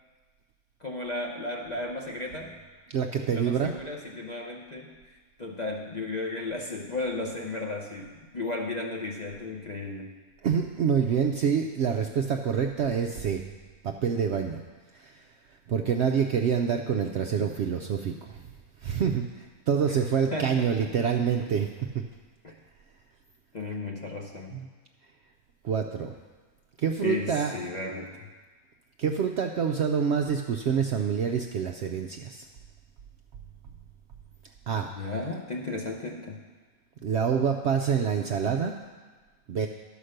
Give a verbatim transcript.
como la, la, la arma secreta, La que te la más vibra. segura, así que nuevamente, total, yo creo que es la C. Bueno, no sé, en verdad, sí. Igual vi las noticias, esto es increíble. Muy bien, sí, la respuesta correcta es C, papel de baño. Porque nadie quería andar con el trasero filosófico. Todo se fue al caño, literalmente. Tienes mucha razón. Cuatro. ¿Qué Sí, sí, fruta, realmente. ¿Qué fruta ha causado más discusiones familiares que las herencias? A. Ya, está interesante esta. La uva pasa en la ensalada. B.